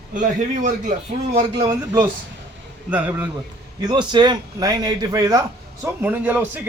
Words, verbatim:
இல்லை ஹெவி ஒர்க்கில் ஃபுல் ஒர்க்கில் வந்து ப்ளவுஸ் இந்தாங்க எப்படி இருக்கு. இதுவும் சேம் நைன் எயிட்டி ஃபைவ் தான். ஸோ முடிஞ்ச அளவு சீக்கிரம்